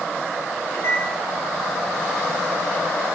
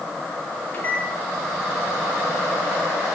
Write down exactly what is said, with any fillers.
(no speech)